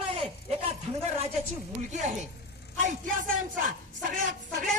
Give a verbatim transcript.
एका धनगर राजाची मुलगी आहे. हा इतिहास आहे आमचा. सगळ्यात सगळ्यात